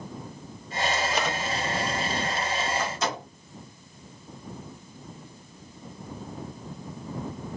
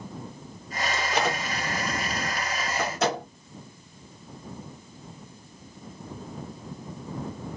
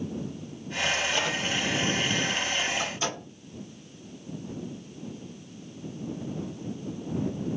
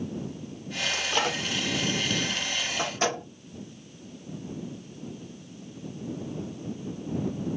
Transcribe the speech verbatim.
(no speech)